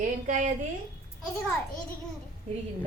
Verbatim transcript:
ఏం కాయ అది? ఇరిగింది.